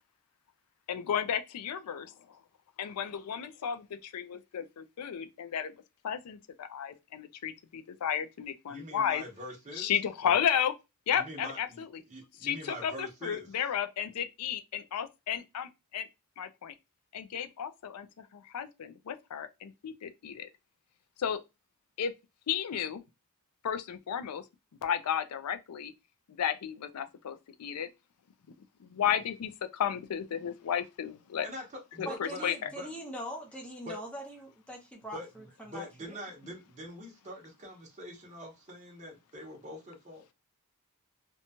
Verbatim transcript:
And going back to your verse, and when the woman saw that the tree was good for food, and that it was pleasant to the eyes, and the tree to be desired to make one wise, she took, hello, yep, my, absolutely. You, you she took of the fruit is. thereof, and did eat, and also, and um, and my point, and gave also unto her husband with her, and he did eat it. So, if he knew, first and foremost, by God directly, that he was not supposed to eat it, why did he succumb to, to his wife to let to but persuade did he, her? Did he know? Did he but, know that he that she brought but, fruit from that tree? Didn't I? Didn't, didn't we start this conversation off saying that they were both at fault?